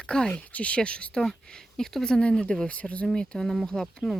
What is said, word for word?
ткай чи ще щось, то ніхто б за нею не дивився, розумієте? Вона могла б, ну,